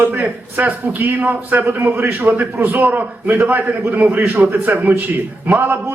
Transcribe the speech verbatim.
Все спокійно, все будемо вирішувати прозоро, ну і давайте не будемо вирішувати це вночі. Мала бути